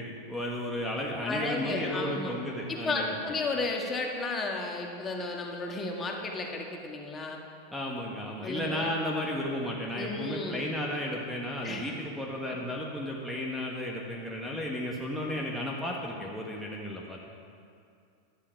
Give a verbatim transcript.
அது ஒரு அழகு அழகு. அணிகலன்மாரி ஏதோ ஒண்ணு ஆமா. தொங்குது இப்ப அந்த இடத்துல. அதுக்குன்னே ஒரு ஷர்ட்லாம் இப்ப நம்மளுடைய மார்க்கெட்ல கிடைக்குது இல்லைங்களா? ஆமாங்க, ஆமா. இல்ல ம். நான் அந்த மாரி விரும்ப மாட்டேன். நான் எப்பவுமே ம். பிளைனா தான் எடுப்பேன். அது வீட்டுக்கு போடுறதா இருந்தாலும் கொஞ்சம் பிளைனா தான் எடுப்பேங்கிறனால, நீங்க சொன்னோனே எனக்கு ஆனா பார்த்துருக்கேன். ஓரிரு இடங்கள்ல பார்த்துருக்கேன்.